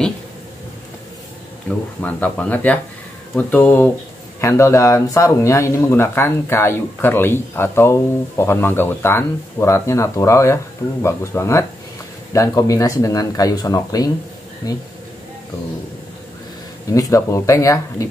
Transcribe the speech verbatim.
Nih. Uh, mantap banget ya. Untuk handle dan sarungnya ini menggunakan kayu curly atau pohon mangga hutan. Uratnya natural ya, tuh bagus banget. Dan kombinasi dengan kayu sonokling nih. Tuh. Ini sudah full tank ya.